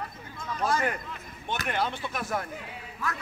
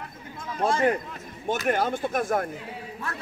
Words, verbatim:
Μοντέ, μοντέ, άμεσα στο καζάνι.